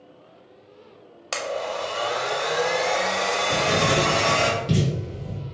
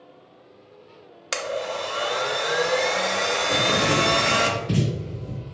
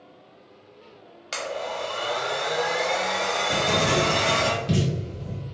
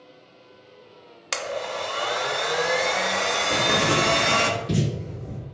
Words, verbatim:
(no speech)